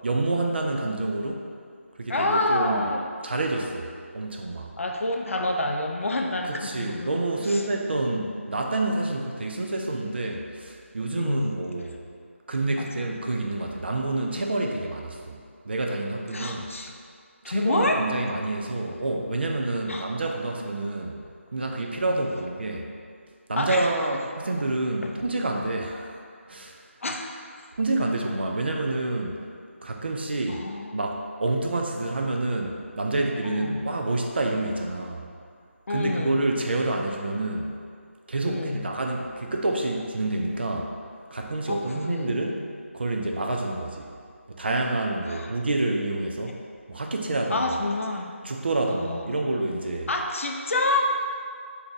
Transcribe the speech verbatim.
연모한다는 감정으로 그렇게 되게 아 좀 잘해줬어요. 엄청 막. 아 좋은 단어다. 연모한다는 그치. 너무 순수했던 나 때는 사실 되게 순수했었는데 요즘은 뭐 근데 그때 그게 있는 것 같아. 남고는 체벌이 되게 많았어. 내가 다니는 학교는 체벌을 굉장히 많이 해서 어 왜냐면은 남자 고등학생은 근데 난 그게 필요하다고 보는 게 남자 아, 학생들은 통제가 안 돼. 통제가 안 돼 정말. 왜냐면은 가끔씩 막 엉뚱한 짓을 하면은 남자애들끼리는 와 멋있다 이런 게 있잖아. 근데 음. 그거를 제어도 안 해주면은 계속 음. 나가는 그 끝도 없이 진행되니까 가끔씩 어떤 선생님들은 그걸 이제 막아주는 거지. 뭐 다양한 뭐 무기를 이용해서 뭐 학기체라든가 아, 죽도라든가 이런 걸로 이제 아 진짜?